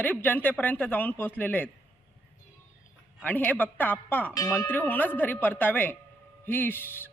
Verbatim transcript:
गरीब जनतेपर्यंत जाऊन पोहोचलेले आहेत आणि हे बघता आप्पा मंत्री होऊनच घरी परतावे ही